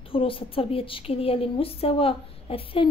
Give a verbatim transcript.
دروس التربية التشكيلية للمستوى الثاني